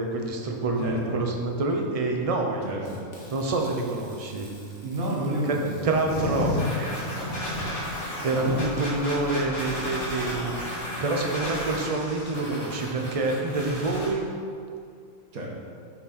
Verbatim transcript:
quegli stropolini, quello sul metro lì, e i Noi, non so se li conosci. No, non li conosco. Krautrock. Era un coglione, però secondo me quel suono lì tu lo conosci perché per voi, cioè,